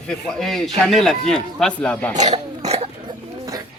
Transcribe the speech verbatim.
Eh, Chanel, viens, passe là-bas.